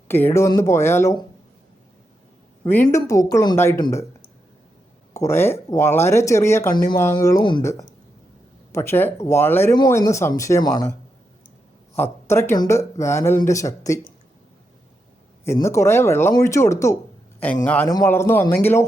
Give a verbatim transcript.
കേടുവന്ന് പോയാലോ? വീണ്ടും പൂക്കളുണ്ടായിട്ടുണ്ട്. കുറേ വളരെ ചെറിയ കണ്ണിമാങ്ങകളും ഉണ്ട്. പക്ഷേ വളരുമോ എന്ന് സംശയമാണ്. അത്രയ്ക്കുണ്ട് വേനലിൻ്റെ ശക്തി. ഇന്ന് കുറേ വെള്ളമൊഴിച്ചു കൊടുത്തു. എങ്ങാനും വളർന്നു വന്നെങ്കിലോ?